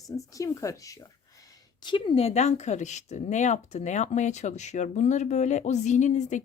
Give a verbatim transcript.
Kim karışıyor? Kim neden karıştı? Ne yaptı? Ne yapmaya çalışıyor? Bunları böyle o zihninizde